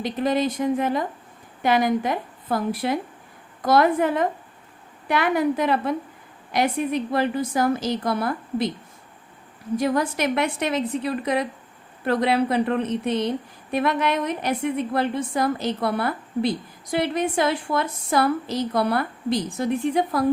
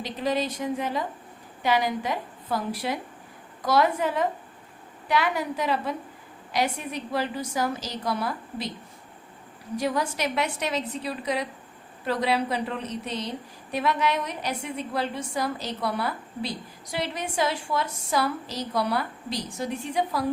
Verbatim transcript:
Declaration झालं, त्यानंतर function call झालं, त्यानंतर आपण S is equal to some A comma बी. जेव्हा स्टेप बाय स्टेप एक्झिक्यूट करत प्रोग्राम कंट्रोल इथे येईल तेव्हा काय होईल, S is equal to some A comma B. So it will search for some A comma B. So this is a function.